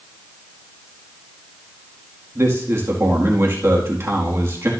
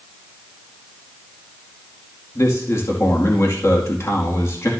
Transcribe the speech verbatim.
This is the form in which the tutao is